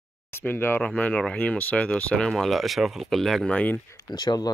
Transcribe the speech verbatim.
بسم الله الرحمن الرحيم، والصلاة والسلام على أشرف خلق الله أجمعين. إن شاء الله